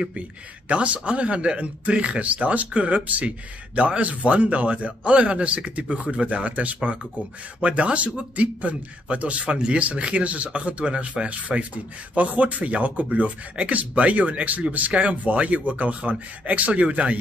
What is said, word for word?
Daar's allerhande intriges, daar's korrupsie, daar is wandade, allerhande sulke tipe goed wat daar ter sprake kom. Maar daar's ook die punt wat ons van lees in Genesis agt-en-twintig vers vyftien, waar God vir Jakob beloof, ek is by jou en ek sal jou beskerm waar jy ook al gaan, ek sal jou na